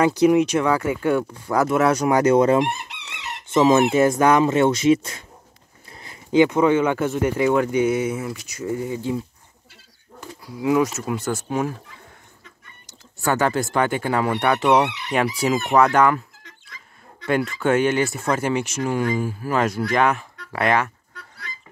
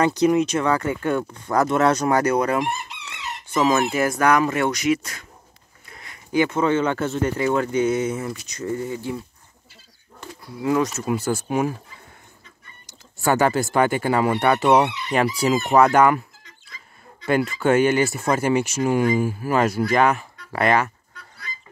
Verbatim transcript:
Am chinuit ceva, cred că a durat jumătate de oră să o montez, dar am reușit. Iepuroiul a căzut de trei ori de, de, din, nu știu cum să spun. S-a dat pe spate când am montat-o, i-am ținut coada, pentru că el este foarte mic și nu, nu ajungea la ea.